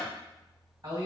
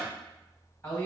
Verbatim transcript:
I'll